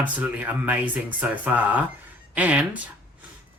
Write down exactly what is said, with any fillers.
absolutely amazing so far. And